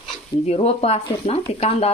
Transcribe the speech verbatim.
जे रोपं असतात ना ते कांदा